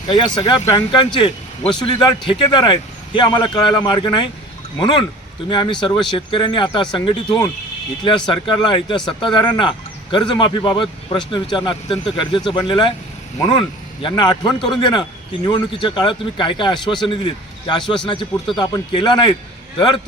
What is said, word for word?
का या सगळ्या बँकांचे वसुलीदार ठेकेदार आहेत हे आम्हाला कळायला मार्ग नाही। म्हणून तुम्ही आम्ही सर्व शेतकऱ्यांनी आता संघटित होऊन इथल्या सरकारला इथल्या सत्ताधाऱ्यांना कर्जमाफीबाबत प्रश्न विचारणं अत्यंत गरजेचं बनलेलं आहे। म्हणून यांना आठवण करून देणं की निवडणुकीच्या काळात तुम्ही काय काय आश्वासनं दिलीत त्या आश्वासनाची पूर्तता आपण केला नाहीत तर